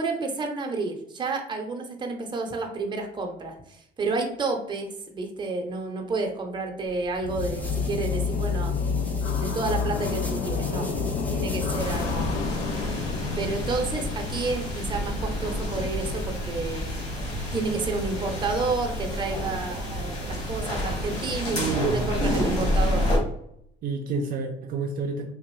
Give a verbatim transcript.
Ahora empezaron a abrir, ya algunos están empezando a hacer las primeras compras, pero hay topes, ¿viste? No, no puedes comprarte algo de, si quieres decir, bueno, de toda la plata que tú tienes, no, tiene que ser algo. Pero entonces aquí es quizá más costoso por eso, porque tiene que ser un importador que traiga las cosas a Argentina y tú le compras un importador. ¿Y quién sabe cómo está ahorita?